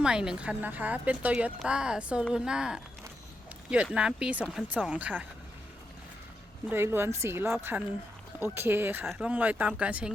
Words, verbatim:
ใหม่หนึ่งคันนะคะเป็น Toyota Soluna หยดน้ำปีสองพันสองค่ะโดยล้วนสีรอบคันโอเคค่ะร่องรอยตามการใช้